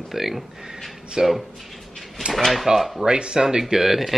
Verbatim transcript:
thing. So I thought rice sounded good.